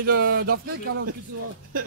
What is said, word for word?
d'Afrique alors plutôt.